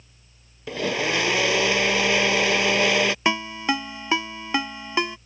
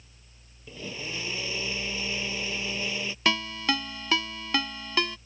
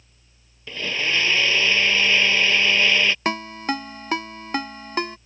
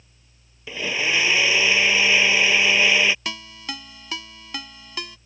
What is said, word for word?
(no speech)